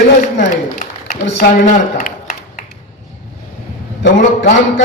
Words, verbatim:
नाही तर सांगणार का? त्यामुळं काम